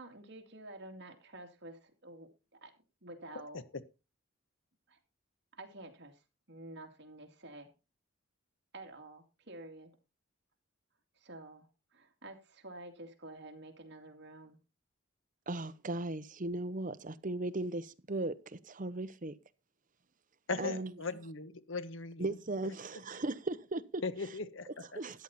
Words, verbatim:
Juju, I do not trust with without. I can't trust nothing they say at all, period. So that's why I just go ahead and make another room. Oh, guys, you know what? I've been reading this book. It's horrific. Um, what are you reading? What are you reading? Listen, it's, it's